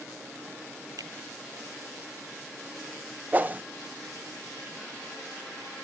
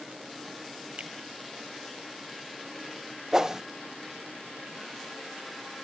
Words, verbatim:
(no speech)